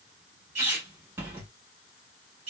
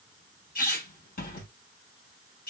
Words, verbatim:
(no speech)